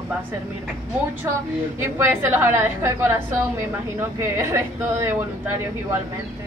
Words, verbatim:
va a servir mucho y pues se los agradezco de corazón. Me imagino que el resto de voluntarios igualmente.